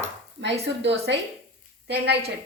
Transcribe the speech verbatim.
மைசூர் தோசை, தேங்காய் சட்னி.